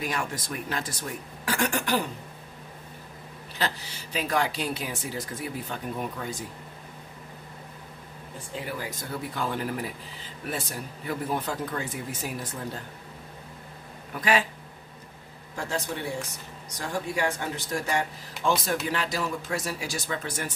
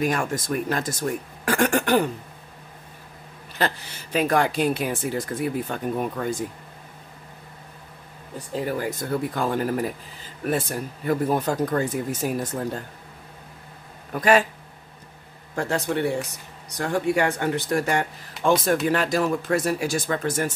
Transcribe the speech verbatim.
out this week, not this week. Thank God King can't see this because he'll be fucking going crazy. It's eight oh eight, so he'll be calling in a minute. Listen, he'll be going fucking crazy if he's seen this, Linda. Okay? But that's what it is. So I hope you guys understood that. Also, if you're not dealing with prison, it just represents